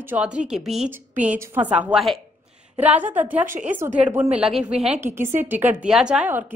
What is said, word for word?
चौधरी के बीच पेंच फंसा हुआ है। राजद अध्यक्ष इस उधेड़बुन में लगे हुए हैं कि किसे टिकट दिया जाए और